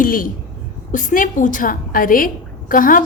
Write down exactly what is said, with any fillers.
ली। उसने पूछा, अरे कहाँ